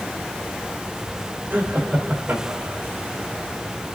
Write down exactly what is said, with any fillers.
(no speech)